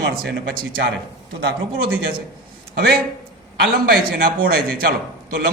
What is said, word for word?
મળશે અને પછી ચાર એલ, તો દાખલો પૂરો થઈ જશે. હવે આ લંબાઈ છે ને આ પહોળાઈ છે. ચાલો તો